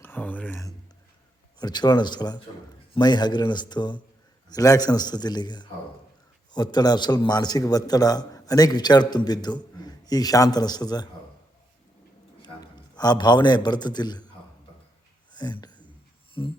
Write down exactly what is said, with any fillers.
ಹೌದ್ರಿ, ಅವ್ರು ಚಲೋ ಅನ್ನಿಸ್ತಲ್ಲ, ಮೈ ಹಗರಿ ಅನ್ನಿಸ್ತು, ರಿಲ್ಯಾಕ್ಸ್ ಅನ್ನಿಸ್ತದೆ. ಇಲ್ಲಿಗ ಒತ್ತಡ ಸ್ವಲ್ಪ ಮಾನಸಿಕ ಒತ್ತಡ ಅನೇಕ ವಿಚಾರ ತುಂಬಿದ್ದು ಈಗ ಶಾಂತ ಅನ್ನಿಸ್ತದ. ಆ ಭಾವನೆ ಬರ್ತದಿಲ್ಲ ಏನು?